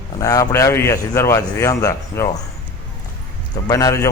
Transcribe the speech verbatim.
અને આપણે આવી ગયા છીએ દરવાજેથી અંદર. જો તો બનાવી જો